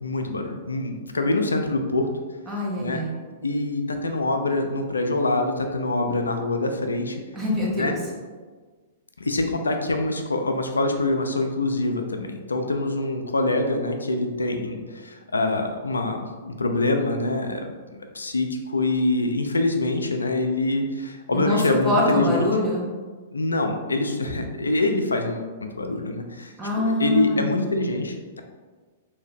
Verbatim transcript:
Muito barulho. Hum, fica bem no centro do Porto, Ai, ai, né, ai. e tá tendo obra no prédio ao lado, tá tendo obra na rua da frente, Ai, meu né. Deus. E sem contar que é uma esco é uma escola de programação inclusiva também. Então temos um colega, né, que ele tem, hã, uma um problema, né, psíquico e infelizmente, né, ele Ele não obviamente é muito suporta o inteligente. barulho? Não, ele s ele faz muito barulho, né. Tipo, ele é Ah. muito inteligente, tá.